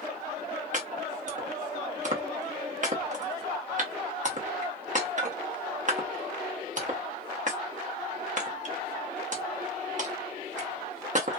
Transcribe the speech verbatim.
(no speech)